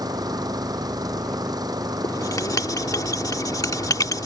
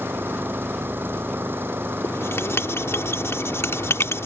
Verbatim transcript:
(no speech)